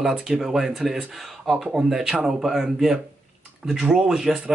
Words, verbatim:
allowed to give it away until it is up on their channel. But um, yeah, the draw was yesterday.